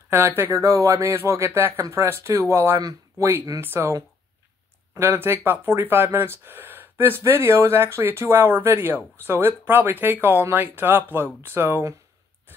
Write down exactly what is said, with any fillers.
And I figured, oh, I may as well get that compressed too while I'm waiting. So, I'm going to take about forty-five minutes. This video is actually a two hour video. So, it'll probably take all night to upload. So,